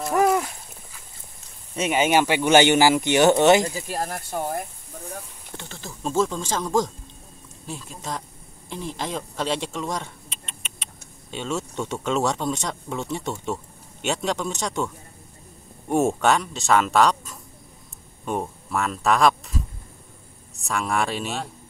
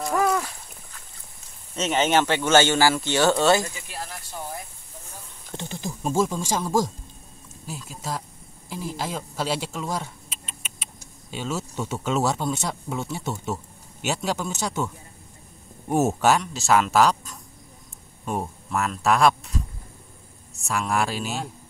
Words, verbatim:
Oh. Ini nggak nyampe gulayunan kieu euy. Rezeki anak soe barudak. Tuh tuh tuh, ngebul pemirsa, ngebul. Nih kita ini ayo kali aja keluar. Ayo Lut, tuh tuh keluar pemirsa belutnya tuh tuh. Lihat nggak pemirsa tuh? Uh kan disantap. Uh, mantap. Sangar ini